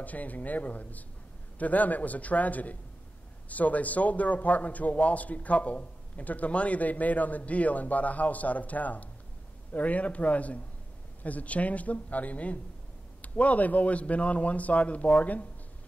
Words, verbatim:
changing neighborhoods. To them, it was a tragedy. So they sold their apartment to a Wall Street couple and took the money they'd made on the deal and bought a house out of town. Very enterprising. Has it changed them? How do you mean? Well, they've always been on one side of the bargain.